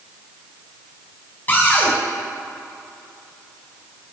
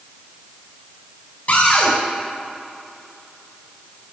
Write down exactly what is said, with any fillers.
(no speech)